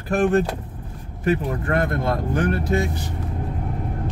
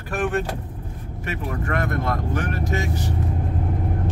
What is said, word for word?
COVID, people are driving like lunatics.